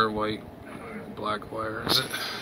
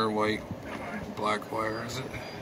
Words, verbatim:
White, black wire, is it?